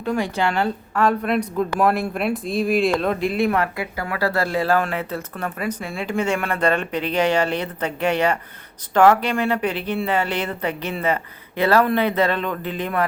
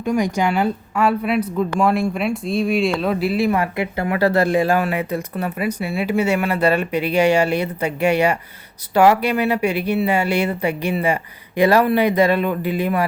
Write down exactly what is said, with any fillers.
To my channel all friends, good morning friends. ఈ వీడియోలో Delhi market టమాటా ధరలు ఎలా ఉన్నాయో తెలుసుకుందాం ఫ్రెండ్స్. నిన్నటి మీద ఏమైనా ధరలు పెరిగాయా లేదు తగ్గాయా, స్టాక్ ఏమైనా పెరిగిందా లేదు తగ్గిందా, ఎలా ఉన్నాయి ధరలు ఢిల్లీ మార్కెట్